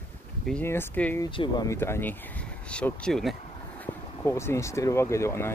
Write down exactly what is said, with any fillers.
ビジネス系 ユーチューバー みたいにしょっちゅうね更新してるわけではない